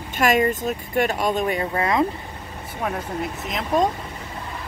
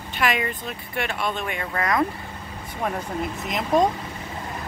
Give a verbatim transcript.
Tires look good all the way around. This one is an example.